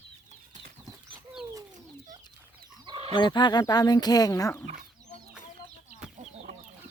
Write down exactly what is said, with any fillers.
บ่ได้พากันปลาแมงแข้งเนาะ